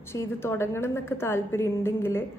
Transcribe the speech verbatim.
പക്ഷെ ഇത് തുടങ്ങണം എന്നൊക്കെ താല്പര്യം ഉണ്ടെങ്കിൽ